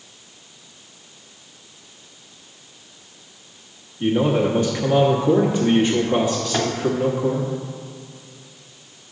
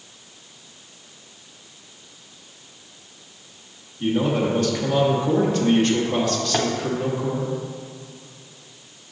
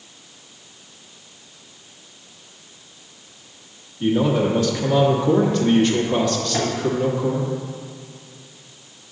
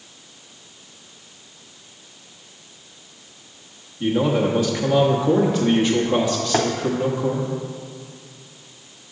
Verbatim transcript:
You know that it must come out according to the usual process in a criminal court.